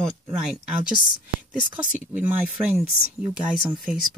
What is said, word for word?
But right, I'll just discuss it with my friends, you guys on Facebook.